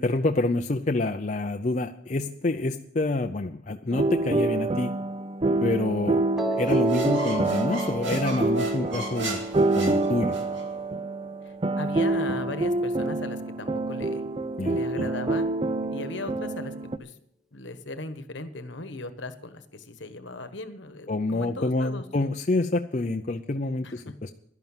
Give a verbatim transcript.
Interrumpa, pero me surge la la duda, este esta bueno, ah, no te caía bien a ti, pero, ¿era lo mismo con los demás o era nada más un caso como tuyo? Había varias personas a las que tampoco le le Ya. agradaba, y había otras a las que, pues, les era indiferente, ¿no? Y otras con las que sí se llevaba bien, ¿no? Eh, como en Como todos como lados. como sí, exacto, y en cualquier momento y situación.